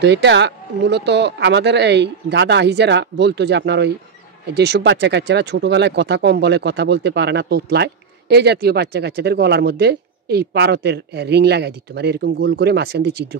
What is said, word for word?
তো এটা মূলত আমাদের এই দাদা হিজেরা বলতো যে আপনার ওই যেসব বাচ্চা কাচ্চারা ছোটোবেলায় কথা কম বলে, কথা বলতে পারে না, তোতলায়, এই জাতীয় বাচ্চা কাচ্চাদের গলার মধ্যে এই পারতের রিং লাগাই দিত, মানে এরকম গোল করে মাঝখান দিয়ে ছিদ্র